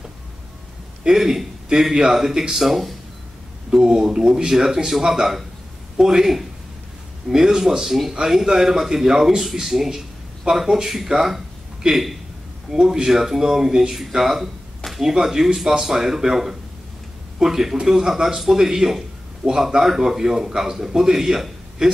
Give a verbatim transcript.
Ele teve a detecção do, do objeto em seu radar. Porém, mesmo assim, ainda era material insuficiente para quantificar que um objeto não identificado invadiu o espaço aéreo belga. Por quê? Porque os radares poderiam, o radar do avião, no caso, né, poderia